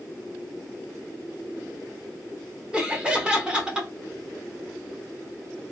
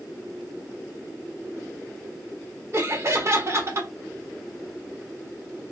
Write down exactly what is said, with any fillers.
(no speech)